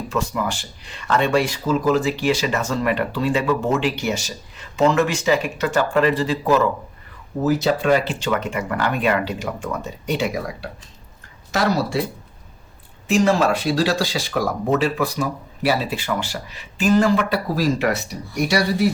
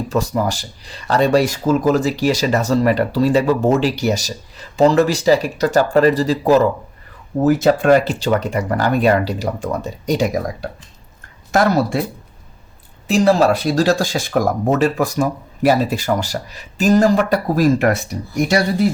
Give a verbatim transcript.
প্রশ্ন আসে। আরে ভাই স্কুল কলেজে কী আসে ডাজন্ট ম্যাটার, তুমি দেখবে বোর্ডে কী আসে। পনেরো বিশটা এক একটা চ্যাপ্টারের যদি করো ওই চ্যাপ্টারে আর কিচ্ছু বাকি থাকবে না, আমি গ্যারান্টি দিলাম তোমাদের। এটা গেল একটা। তার মধ্যে তিন নম্বর আসে, এই দুইটা তো শেষ করলাম, বোর্ডের প্রশ্ন, গাণিতিক সমস্যা। তিন নম্বরটা খুবই ইন্টারেস্টিং। এটা যদি